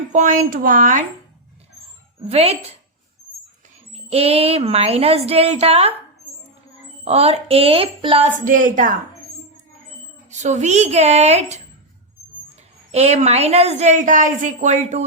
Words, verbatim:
point one with A minus delta or A plus delta. So we get A minus delta is equal to